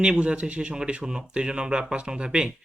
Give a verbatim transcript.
নিয়ে বোঝা যাচ্ছে সেই সংখ্যাটি শূন্য। তো এই জন্য আমরা পাঁচ নং ধাপে